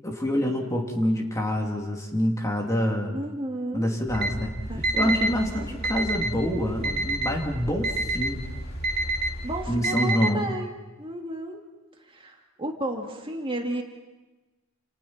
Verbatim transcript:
Eu fui olhando um pouquinho de casas, assim, em cada uma Uhum. das cidades, né. Eu achei Bacana. bastante casa boa no bairro Bonfim, em Bonfim é São bom João. também. Uhum. O Bonfim, ele